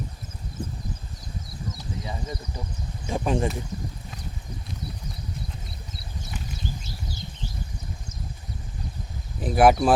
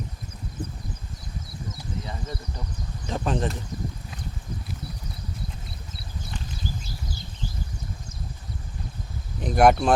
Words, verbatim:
Yaga tutup. Kapan tadi? ये घाट मार